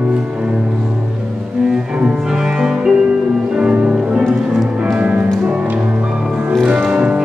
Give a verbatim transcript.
(no speech)